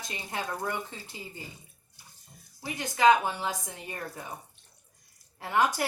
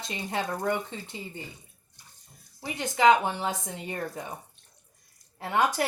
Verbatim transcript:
have a Roku T V. We just got one less than a year ago. And I'll tell